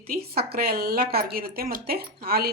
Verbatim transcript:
ರೀತಿ ಸಕ್ಕರೆ ಎಲ್ಲ ಕರಗಿರುತ್ತೆ ಮತ್ತು ಹಾಲಿನ